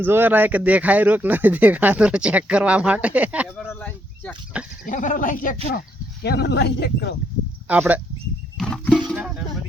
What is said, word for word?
જોઈ રહ્યા કે દેખાય રહ્યો કે નથી દેખાતો ચેક કરવા માટે કેમેરા લાઈન ચેક કરો કેમેરા લાઈન ચેક કરો કેમેરા લાઈન ચેક કરો આપણે